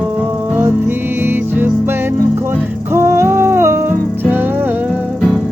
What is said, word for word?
ที่จะเป็นคนของเธอ